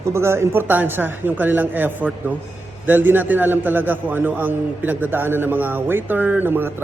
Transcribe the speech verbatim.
Kumbaga, importansya yung kanilang effort, no? Dahil di natin alam talaga kung ano ang pinagdadaanan ng mga waiter, ng mga